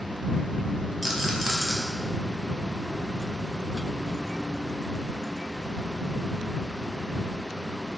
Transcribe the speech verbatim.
(no speech)